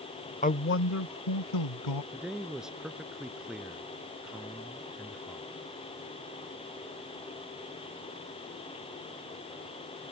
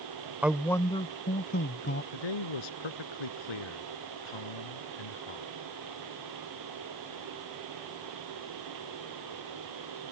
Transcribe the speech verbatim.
I wonder who can go. The day was perfectly clear, calm, and hot.